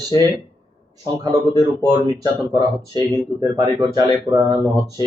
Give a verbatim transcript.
দেশে সংখ্যালঘুদের উপর নির্যাতন করা হচ্ছে, হিন্দুদের বাড়িঘর জ্বালিয়ে পোড়ানো হচ্ছে।